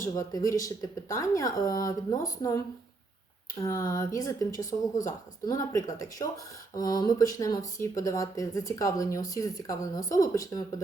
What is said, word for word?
вирішити питання відносно візи тимчасового захисту. Ну, наприклад, якщо ми почнемо всі подавати зацікавлені, всі зацікавлені особи почнемо подавати